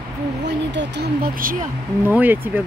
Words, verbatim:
Вова, не да там вообще. Ну, я тебе